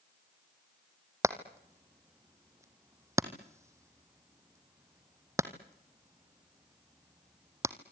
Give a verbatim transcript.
(no speech)